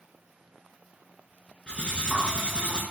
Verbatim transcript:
(no speech)